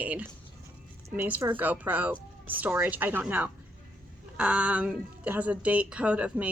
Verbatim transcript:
Maybe it's for a GoPro storage, I don't know. Um, it has a date code of May